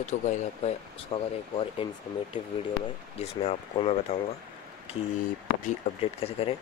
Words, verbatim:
तो गाइस आपका स्वागत है एक और इन्फॉर्मेटिव वीडियो में, जिसमें आपको मैं बताऊंगा कि पबजी अपडेट कैसे करें